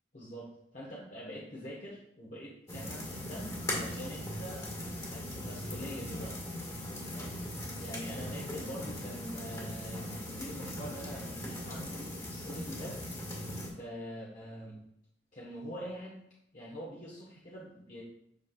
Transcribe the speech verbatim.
بالضبط، فأنت بقى بقيت تذاكر وبقيت تعمل ده عشان أنت حاسس بمسؤولية دلوقتي. يعني أنا فاكر برضه كان في مشروع إن أنا عندي الشغل بالذات، ف آم، كان وهو قاعد، يعني هو بيجي الصبح كده